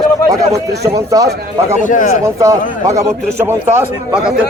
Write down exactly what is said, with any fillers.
পাকা বত্রিশশো পঞ্চাশ, পাকা বত্রিশশো পঞ্চাশ, পাকা বত্রিশশো পঞ্চাশ, পাকা